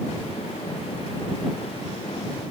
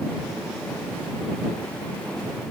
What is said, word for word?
(no speech)